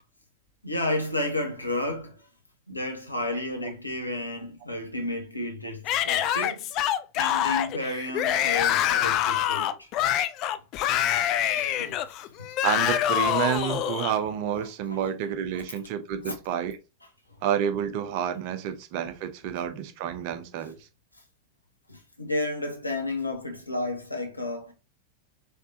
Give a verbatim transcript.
Yeah, it's like a drug that's highly addictive and ultimately And it destructive. hurts so good! Vegetarians don't Yeah! hesitate. Bring the pain! And the freemen, who Metal! have a more symbiotic relationship with the spike, are able to harness its benefits without destroying themselves. Their understanding of its life cycle